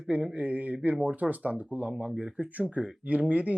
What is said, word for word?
benim e, bir monitör standı kullanmam gerekiyor. Çünkü yirmi yedi